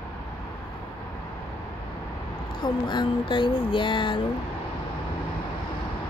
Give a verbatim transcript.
Không ăn cây nó già luôn.